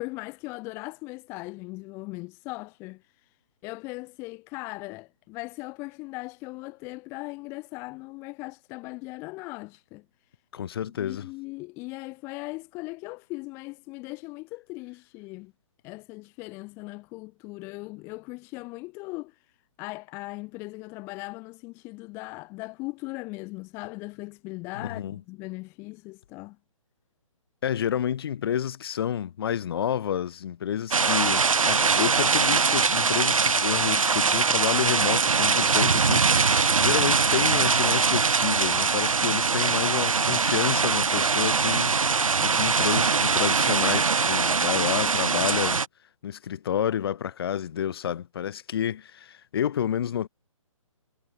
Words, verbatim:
por mais que eu adorasse meu estágio em desenvolvimento de software, eu pensei, cara, vai ser a oportunidade que eu vou ter para ingressar no mercado de trabalho de aeronáutica. Com certeza. E, e aí foi a escolha que eu fiz, mas me deixa muito triste essa diferença na cultura. Eu, eu curtia muito a, a empresa que eu trabalhava no sentido da, da cultura mesmo, sabe? Da flexibilidade, Uhum. dos benefícios e tal. É, geralmente empresas que são mais novas, empresas que. Eu percebi que empresas que têm um trabalho remoto cem por cento, assim, geralmente têm assim, mais flexíveis, né? Parece que eles têm mais uma confiança na pessoa, assim, do que empresas tipo, tradicionais, que vai lá, trabalha no escritório e vai para casa e Deus sabe. Parece que eu, pelo menos,